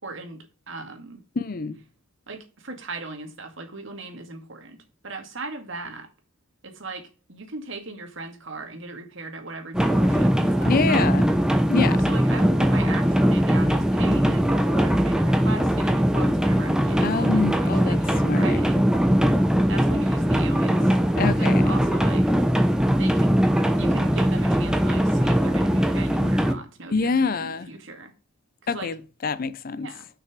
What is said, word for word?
important, um, hmm. like for titling and stuff, like legal name is important. But outside of that, it's like you can take in your friend's car and get it repaired at whatever. Yeah, yeah. So like that, my actual name now is Canadian. Yeah. In the future. Okay, like, that makes sense.